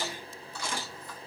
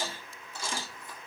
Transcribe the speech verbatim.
(no speech)